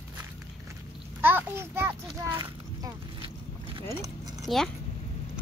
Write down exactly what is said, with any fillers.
Oh, he's about to drive. Oh. Ready? Yeah.